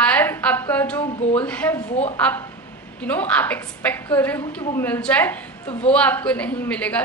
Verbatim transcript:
यार आपका जो गोल है वो आप यू नो आप एक्सपेक्ट कर रहे हो कि वो मिल जाए, तो वो आपको नहीं मिलेगा।